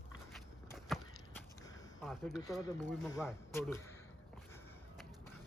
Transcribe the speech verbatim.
પાછળ જતો રહે તો મૂવી મંગવાય થોડું